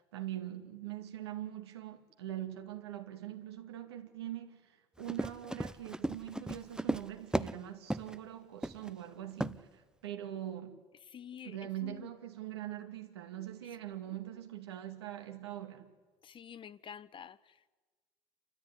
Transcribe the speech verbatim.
También menciona mucho la lucha contra la opresión, incluso creo que él tiene una obra que es muy curiosa, su nombre se llama Songoro Kosongo, algo así, pero sí, realmente un... creo que es un gran artista. No sé si en algún momento has escuchado esta, esta obra. Sí, me encanta.